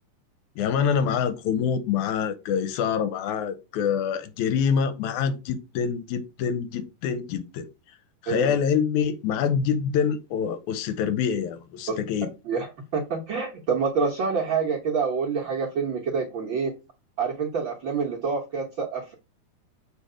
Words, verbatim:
يا مان انا معاك غموض، معاك اثاره، معاك آه، جريمه، معاك جدا جدا جدا جدا. حلو. خيال علمي معاك جدا، و- أس تربيع يا أس بس تكيف. طب ما ترشح لي حاجة كده، أو قول لي حاجة فيلم كده يكون إيه، عارف أنت الأفلام اللي تقف كده تسقف.